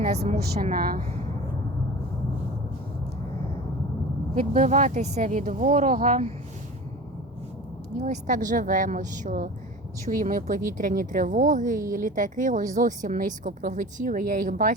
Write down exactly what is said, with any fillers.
Не змушена відбиватися від ворога. І ось так живемо, що чуємо повітряні тривоги, і літаки ось зовсім низько пролетіли, я їх бачу.